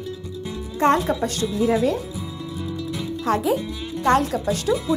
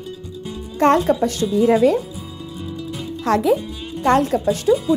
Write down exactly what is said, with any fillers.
ಕಾಲು ಕಪ್ಪಷ್ಟು ಬೀರವೆ ಹಾಗೆ ಕಾಲು ಕಪ್ಪಷ್ಟು